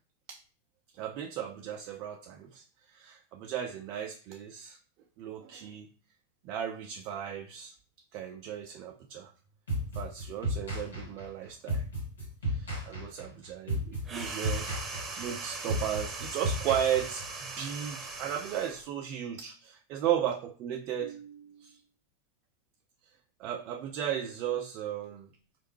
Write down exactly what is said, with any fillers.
I've been to Abuja several times. Abuja is a nice place, low key, that rich vibes. You can enjoy it in Abuja. In fact, if you want to enjoy big man lifestyle and go to Abuja, it- it- no, no disturbance. It's just quiet, big, and Abuja is so huge. It's not overpopulated. A- Abuja is just um,